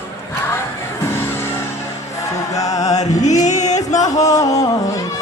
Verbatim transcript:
So God, here's my heart.